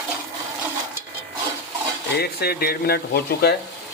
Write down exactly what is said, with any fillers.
एक से डेढ़ मिनट हो चुका है।